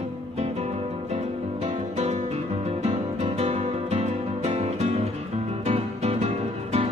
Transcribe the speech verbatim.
(no speech)